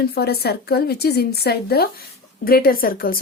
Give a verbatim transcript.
for a circle which is inside the greater circle. So